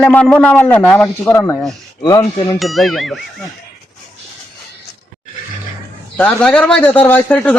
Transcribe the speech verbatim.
মানবো না মানলে না, আমার কিছু করার নাই। লঞ্চে লঞ্চে যাই আমরা তার জায়গার মাইদে তার বাইশ তারিখটা